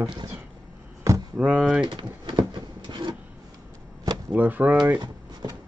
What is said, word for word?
left, right, left, right.